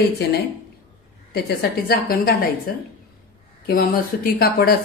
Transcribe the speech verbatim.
घ्यायचे नाही, त्याच्यासाठी झाकण घालायचं किंवा मग सुती कापड